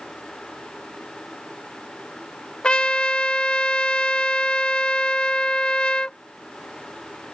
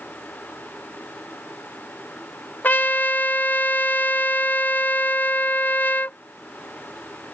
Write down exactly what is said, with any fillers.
(no speech)